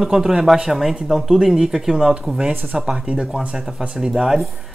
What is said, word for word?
Contra o rebaixamento, então tudo indica que o Náutico vence essa partida com uma certa facilidade.